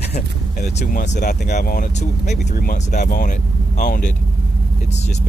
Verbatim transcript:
and the two months that I think I've owned it, two maybe three months that I've owned it, owned it, it's just been